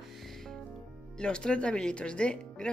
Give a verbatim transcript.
los treinta mililitros de